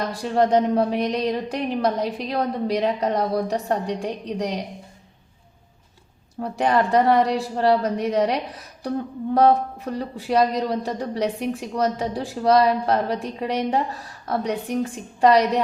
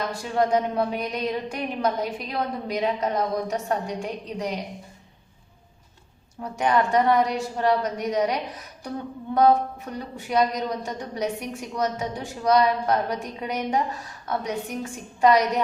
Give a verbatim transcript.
ಆಶೀರ್ವಾದ ನಿಮ್ಮ ಮೇಲೆ ಇರುತ್ತೆ. ನಿಮ್ಮ ಲೈಫಿಗೆ ಒಂದು ಮಿರಾಕಲ್ ಆಗುವಂಥ ಸಾಧ್ಯತೆ ಇದೆ. ಮತ್ತು ಅರ್ಧನಾರೀಶ್ವರ ಬಂದಿದ್ದಾರೆ. ತುಂಬ ಫುಲ್ಲು ಖುಷಿಯಾಗಿರುವಂಥದ್ದು, ಬ್ಲೆಸ್ಸಿಂಗ್ ಸಿಗುವಂಥದ್ದು. ಶಿವ ಆ್ಯಂಡ್ ಪಾರ್ವತಿ ಕಡೆಯಿಂದ ಬ್ಲೆಸ್ಸಿಂಗ್ ಸಿಗ್ತಾ ಇದೆ.